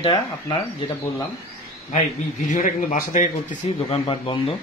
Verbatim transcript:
এটা আপনার যেটা বললাম ভাই ভিডিওটা কিন্তু বাসা থেকে করতেছি, দোকানপাট বন্ধ।